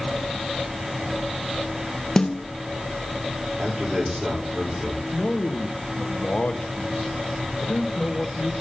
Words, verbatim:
After this uh, person. No, Lord, I don't know what you